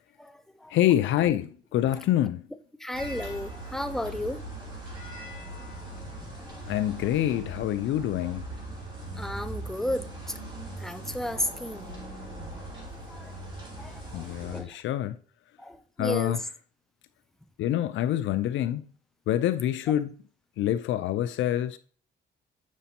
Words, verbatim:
Hey, hi, good afternoon. Hello, how are you? I'm great. How are you doing? I'm good. Thanks for asking. Yeah, sure. Uh, Yes, you know, I was wondering whether we should live for ourselves